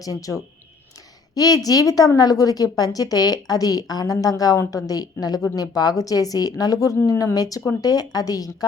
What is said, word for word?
ఆలోచించు. ఈ జీవితం నలుగురికి పంచితే అది ఆనందంగా ఉంటుంది. నలుగురిని బాగు చేసి నలుగురు నిన్ను మెచ్చుకుంటే అది ఇంకా